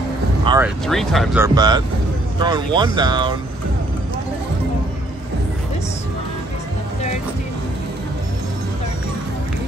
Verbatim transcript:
All right, three times our bet. Throwing one down. This third.